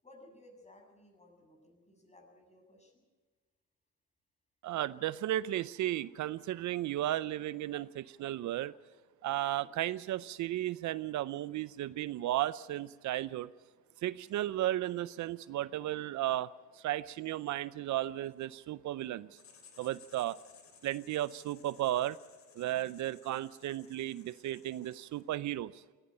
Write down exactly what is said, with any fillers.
What did you exactly want to know? Can you please elaborate your question? Uh, definitely. See, considering you are living in a fictional world, uh, kinds of series and uh, movies we've been watched since childhood. Fictional world, in the sense, whatever uh, strikes in your minds is always the super villains with uh, plenty of superpower, where they're constantly defeating the superheroes.